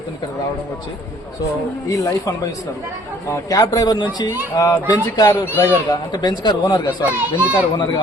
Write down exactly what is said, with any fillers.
ఇక్కడికి రావడం వచ్చి సో ఈ లైఫ్ అనుభవిస్తారు. క్యాబ్ డ్రైవర్ నుంచి బెంజ్ కార్ డ్రైవర్గా అంటే Benz car ఓనర్గా sorry Benz car ఓనర్గా